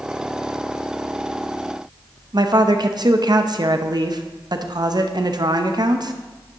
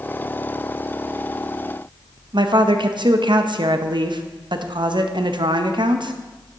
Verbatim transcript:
My father kept two accounts here, I believe. A deposit and a drawing account?